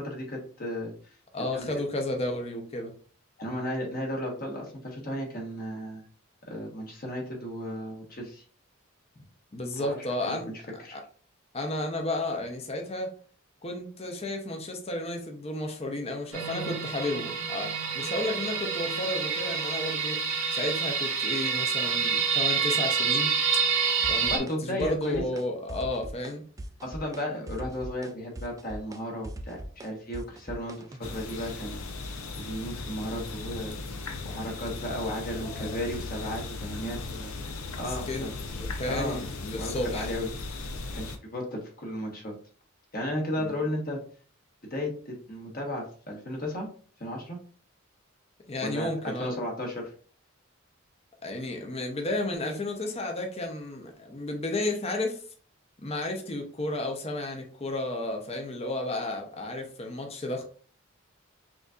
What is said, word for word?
الفترة دي كانت كانت اه جامدة خدوا جدا. كذا دوري وكده. يعني هما نهائي نهائي دوري الأبطال أصلا في ألفين وثمانية كان آه، آه، مانشستر يونايتد و- وتشيلسي. أو بالظبط. مش اه ولا مش فاكر. انا انا انا بقى يعني ساعتها كنت شايف مانشستر يونايتد دول مشهورين قوي، فانا كنت حاببهم. آه، مش هقول لك ان انا كنت بتفرج وكده، ان انا برضو ساعتها كنت ايه مثلا تمن تسع سنين، فما وقت كنتش وبداية برضو كويسة. اه فاهم. خاصة بقى الواحد وهو صغير بيحب بقى بتاع المهارة وبتاع مش عارف ايه، وكريستيانو رونالدو في الفترة دي بقى كان بيموت في المهارات و- وحركات بقى وعجل وكباري وسبعات وثمانيات و... اه سكيل كانت اه فاهم المهارات كانت عالية للصبح. أوي. كانش بيبطل في كل الماتشات. يعني أنا كده أقدر أقول إن أنت بداية المتابعة في ألفين وتسعة ألفين وعشرة يعني ولا ممكن اه. ألفين وسبعتاشر؟ يعني من بداية من ألفين وتسعة ده كان بداية عارف معرفتي بالكورة أو سامع عن الكورة، فاهم اللي هو بقى عارف الماتش ده